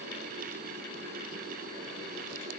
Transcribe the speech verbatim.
(no speech)